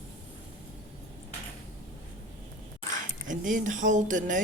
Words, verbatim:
And then hold the nose